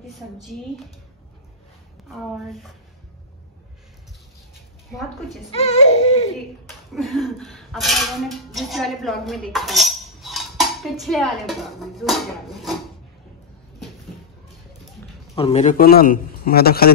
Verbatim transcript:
सब्जी और बहुत कुछ है इसमें। आप लोगों ने पिछले वाले ब्लॉग में देखा है, पिछले वाले ब्लॉग में दूसरे वाले। और मेरे को ना मैं तो खाली